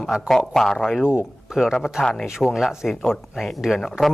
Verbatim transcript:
อาเกาะกว่าร้อยลูกเพื่อรับประทานในช่วงละศีลอดในเดือนรอมฎอน